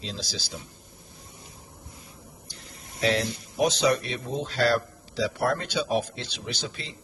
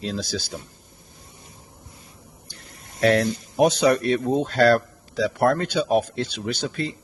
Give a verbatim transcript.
in the system. And also it will have the parameter of each recipe